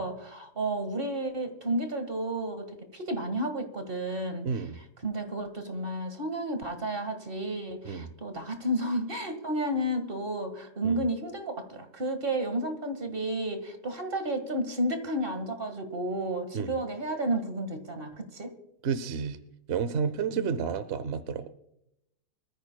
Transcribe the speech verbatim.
어, 우리 동기들도 되게 피디 많이 하고 있거든. 음, 근데 그것도 정말 성향이 맞아야 하지. 음, 또 나 같은 성, 성향은 또 음, 은근히 힘든 것 같더라. 그게 영상 편집이 또 한 자리에 좀 진득하니 앉아가지고 음. 집요하게 해야 되는 부분도 있잖아. 그치? 그지. 영상 편집은 나랑 또 안 맞더라고.